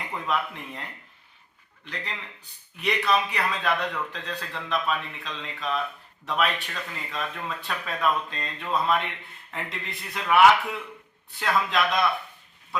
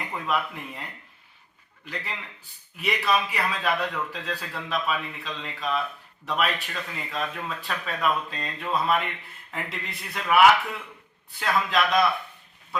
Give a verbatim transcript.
कोई बात नहीं है, लेकिन ये काम की हमें ज़्यादा ज़रूरत है, जैसे गंदा पानी निकलने का, दवाई छिड़कने का, जो मच्छर पैदा होते हैं, जो हमारी एनटीपीसी से राख से हम ज़्यादा